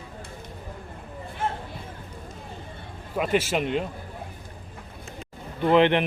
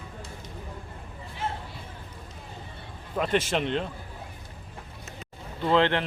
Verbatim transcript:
Ateş yanıyor. Dua eden